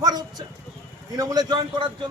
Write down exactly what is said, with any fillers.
হচ্ছে তৃণমূলে জয়েন করার জন্য।